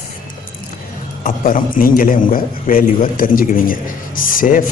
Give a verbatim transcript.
அப்புறம் நீங்களே உங்கள் வேல்யூவை தெரிஞ்சுக்குவீங்க. சேஃப்